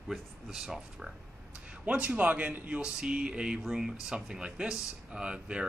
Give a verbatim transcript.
with the software. Once you log in, you'll see a room something like this. Uh, there